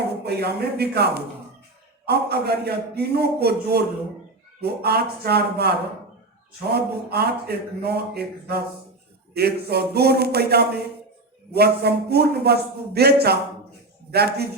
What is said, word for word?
रुपया में बिका हुआ। अब अगर यह तीनों को जोड़ लो तो आठ चार बारह, छह दो आठ, एक नौ, एक दस, एक सौ दो रुपया में वह संपूर्ण वस्तु बेचा। That is